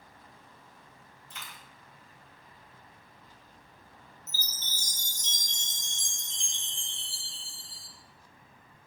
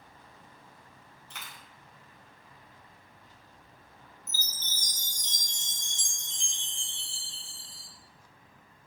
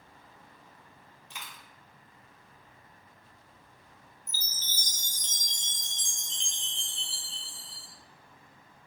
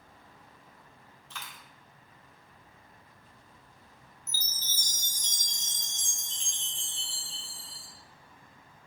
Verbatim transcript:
(no speech)